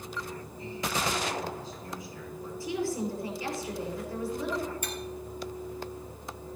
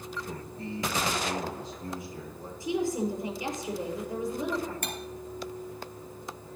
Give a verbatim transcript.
Tio seemed to think yesterday that there was little